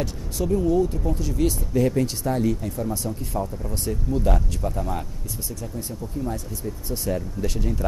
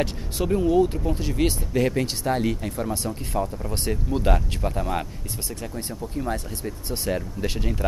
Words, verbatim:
sobre um outro ponto de vista. De repente está ali a informação que falta para você mudar de patamar. E se você quiser conhecer um pouquinho mais a respeito do seu cérebro, não deixa de entrar